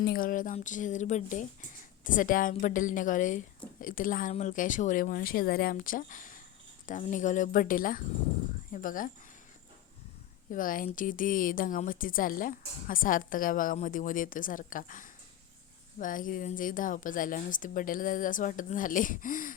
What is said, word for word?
निघालो आता आमच्या शेजारी बड्डे, त्यासाठी आम्ही बड्डेला निघालो आहे. इथे लहान मुलगा आहे शौर्य म्हणून शेजारी आमच्या, तर आम्ही निघालो आहे बड्डेला. हे बघा हे बघा यांची किती दंगामस्ती चालल्या. हा सार्थक आहे बघा मध्ये मध्ये येतो सारखा. बघा किती त्यांची धावपळ झाल्या, नुसते बड्डेला जायचं असं वाटत झाले.